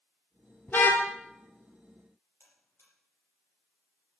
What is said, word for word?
(no speech)